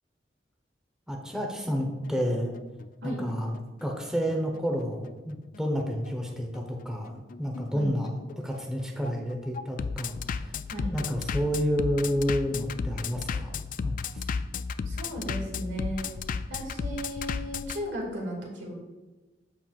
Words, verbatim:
あ、千秋さんって、なんはい。か学生の頃、どんな勉強をしていたとか、なんかどんなはい。部活に力入れていたとか、はい。なんかそういうのってありますか？そうですね。私、中学の時